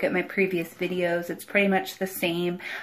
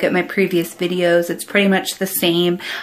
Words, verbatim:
at my previous videos. It's pretty much the same.